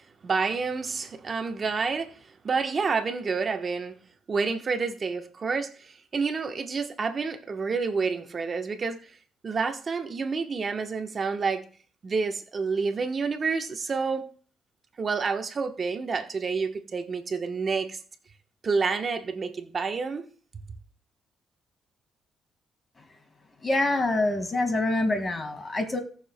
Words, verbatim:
biomes um, guide. But yeah, I've been good. I've been waiting for this day, of course. And you know, it's just, I've been really waiting for this because last time you made the Amazon sound like this living universe. So, well, I was hoping that today you could take me to the next planet, but make it biome. Yes, yes, I remember now. I took